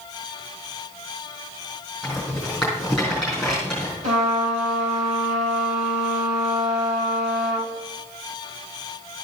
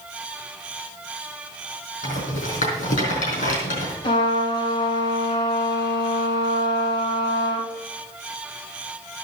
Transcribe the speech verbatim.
(no speech)